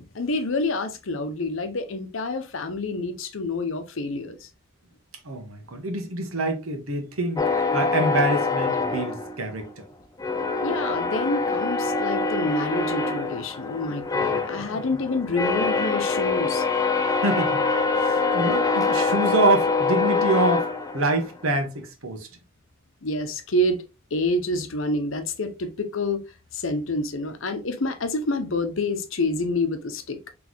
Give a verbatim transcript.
And they really ask loudly, like the entire family needs to know your failures. Oh my god, it is it is like uh, they think uh, embarrassment builds character. Yeah, then comes like the marriage interrogation. Oh my god, I hadn't even removed my shoes. Shoes off, dignity off, life plans exposed. Yes, kid, age is running. That's their typical sentence, you know. And if my as if my birthday is chasing me with a stick.